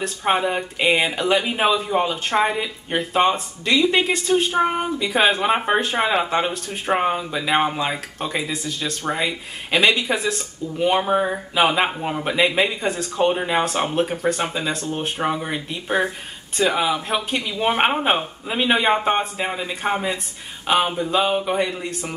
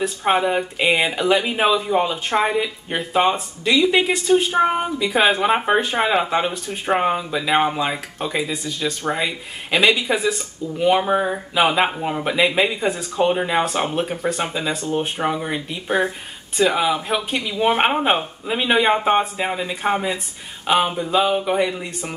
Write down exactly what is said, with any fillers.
this product, and let me know if you all have tried it, your thoughts. Do you think it's too strong? Because when I first tried it, I thought it was too strong, but now I'm like, okay, this is just right. And maybe because it's warmer, no, not warmer, but maybe because it's colder now, so I'm looking for something that's a little stronger and deeper to um, help keep me warm. I don't know. Let me know y'all thoughts down in the comments um, below. Go ahead and leave some